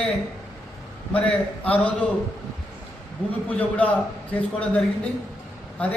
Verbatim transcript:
మరి ఆ రోజు భూమి పూజ కూడా చేసుకోవడం జరిగింది.